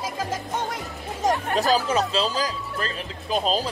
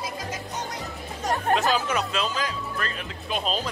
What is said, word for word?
So I'm gonna film it, bring it, and go home.